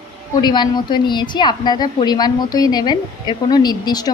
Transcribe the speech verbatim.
পরিমাণ মতো নিয়েছি, আপনারা পরিমাণ মতোই নেবেন, এর কোনো নির্দিষ্ট